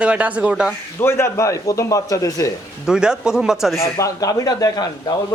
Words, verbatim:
কয়টা আছে গরুটা? দুই দাঁত ভাই, প্রথম বাচ্চা দিয়েছে। দুই দাঁত প্রথম বাচ্চা দিয়েছে। গাভীটা দেখান।